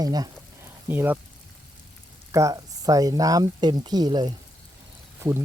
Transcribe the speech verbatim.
นะนี่เรากะใส่น้ำเต็มที่เลยฝุ่น